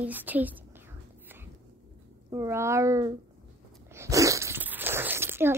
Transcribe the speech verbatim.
He's chasing the elephant. Rawr.